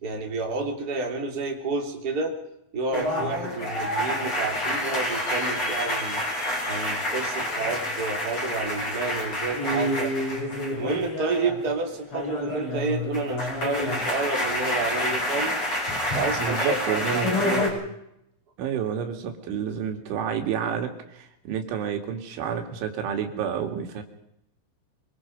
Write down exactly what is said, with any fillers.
يعني بيقعدوا كده يعملوا زي كورس كده، يقعد في واحد من المديرين مش عارفين يقعد يتكلم فيه عن عن قصة حياة حياته مع الإدمان وإزاي تعافى. المهم الطريق يبدأ بس بخطوة إن أنت إيه تقول أنا مش هحاول مش هعرف إن أنا بعمل إيه خالص، عايز بالظبط والله. ايوه ده بالظبط اللي لازم توعي بيه عقلك، ان انت ما يكونش عقلك مسيطر عليك بقى ويفهم